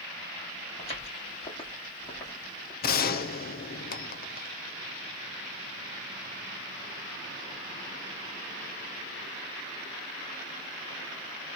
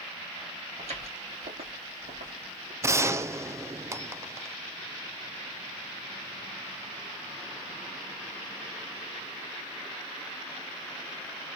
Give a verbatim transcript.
(no speech)